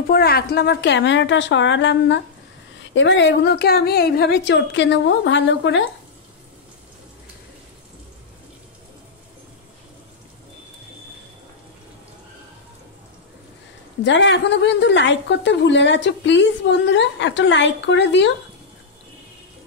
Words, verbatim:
উপর রাখলাম আর ক্যামেরাটা সরালাম না। এবার এগুলোকে আমি এইভাবে চটকে নেব ভালো করে। যারা এখনো পর্যন্ত লাইক করতে ভুলে গেছো প্লিজ বন্ধুরা একটা লাইক করে দিও।